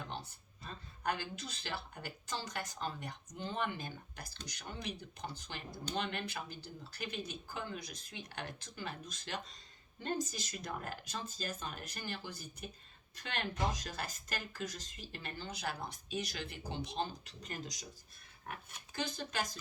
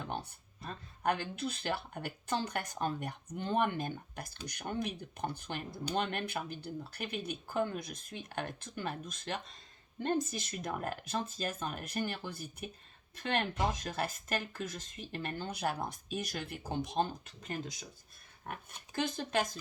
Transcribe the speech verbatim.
j'avance, hein, avec douceur, avec tendresse envers moi-même, parce que j'ai envie de prendre soin de moi-même, j'ai envie de me révéler comme je suis, avec toute ma douceur, même si je suis dans la gentillesse, dans la générosité, peu importe, je reste telle que je suis et maintenant j'avance et je vais comprendre tout plein de choses. Hein. Que se passe